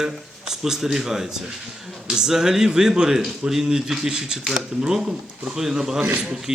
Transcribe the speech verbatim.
спостерігається. Взагалі вибори порівняно з дві тисячі четвертим роком проходять набагато спокійніше.